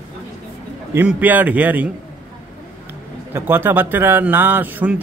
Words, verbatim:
impaired hearing, the কথাবার্তা না শুনতে